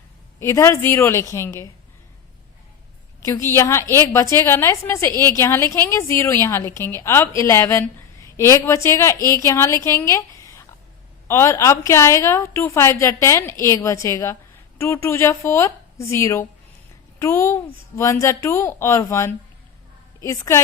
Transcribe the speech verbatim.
इधर जीरो लिखेंगे क्योंकि यहाँ एक बचेगा ना, इसमें से एक यहाँ लिखेंगे, जीरो यहाँ लिखेंगे। अब इलेवन, एक बचेगा, एक यहाँ लिखेंगे और अब क्या आएगा, टू फाइव जा टेन, एक बचेगा, टू टू जा फोर, जीरो, टू वन जा टू और वन, इसका